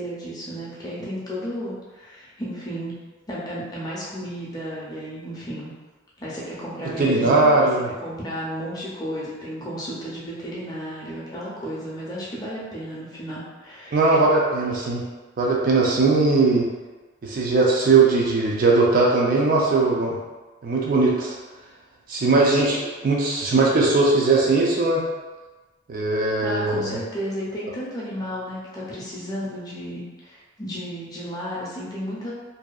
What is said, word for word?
disso, né, porque aí tem todo, enfim, é, é, é mais comida, e aí, enfim, aí você quer comprar energia, você quer Veterinário. comprar um monte de coisa, tem consulta de veterinário, aquela coisa, mas acho que vale a pena no final. Não, vale a pena sim. Vale a pena sim. E esse gesto seu de, de, de adotar também, nossa, eu, é muito bonito. Se mais gente, muitos, se mais pessoas fizessem isso, né? Ah, com É, certeza. E tem tanto animal, né, que tá precisando de, de, de lar, assim, tem muita